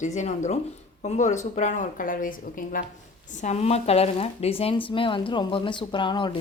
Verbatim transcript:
Design வந்துடும். ரொம்ப ஒரு சூப்பரான ஒரு கலர் வைஸ். ஓகேங்களா, செம்ம கலருங்க. டிசைன்ஸுமே வந்து ரொம்பவுமே சூப்பரான ஒரு